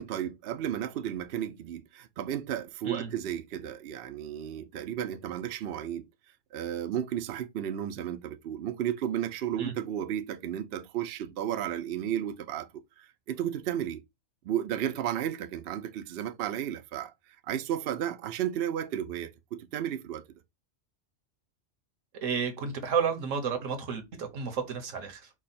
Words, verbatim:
طيب قبل ما ناخد المكان الجديد، طب أنت في وقت إمم. زي كده يعني تقريبًا أنت ما عندكش مواعيد، آآ ممكن يصحّيك من النوم زي ما أنت بتقول، ممكن يطلب منّك شغل وأنت إمم. جوّه بيتك إن أنت تخش تدوّر على الإيميل وتبعته، أنت كنت بتعمل إيه؟ وده غير طبعًا عيلتك، أنت عندك التزامات مع العيلة، فعايز توفّق ده عشان تلاقي وقت لهواياتك، كنت بتعمل إيه في الوقت ده؟ آآ كنت باحاول على قد ما أقدر قبل ما أدخل البيت أكون مفضّي نفسي على الآخر.